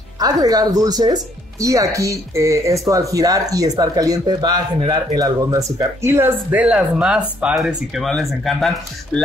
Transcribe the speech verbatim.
agregar dulces y aquí eh, esto al girar y estar caliente va a generar el algodón de azúcar. Y las de las más padres y que más les encantan,